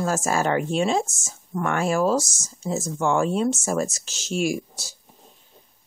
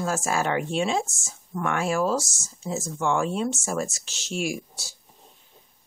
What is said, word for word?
Let's add our units, miles, and its volume, so it's cubed.